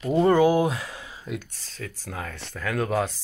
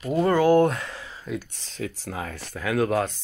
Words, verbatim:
overall it's it's nice. The handlebars